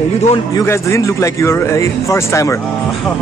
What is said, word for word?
You don't, you guys didn't look like you're a first timer. Uh,